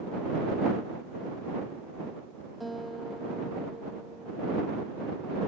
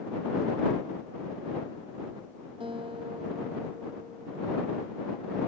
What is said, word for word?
(no speech)